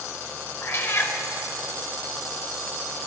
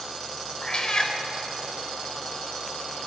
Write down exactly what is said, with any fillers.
(no speech)